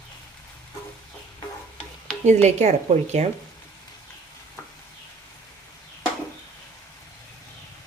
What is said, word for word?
ഇതിലേക്ക് അരപ്പൊഴിക്കാം.